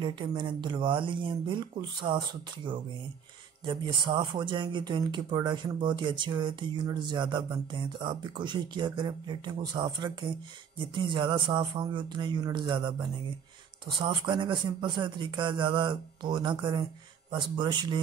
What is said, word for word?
प्लेटें मैंने धुलवा ली हैं, बिल्कुल साफ़ सुथरी हो गई हैं। जब ये साफ़ हो जाएंगी तो इनकी प्रोडक्शन बहुत ही अच्छी हो जाती है, यूनिट ज़्यादा बनते हैं। तो आप भी कोशिश किया करें प्लेटें को साफ़ रखें, जितनी ज़्यादा साफ़ होंगे उतने यूनिट ज़्यादा बनेंगे। तो साफ़ करने का सिंपल सा तरीका, ज़्यादा वो ना करें, बस ब्रश लें